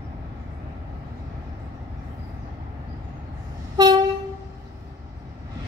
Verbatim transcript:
(no speech)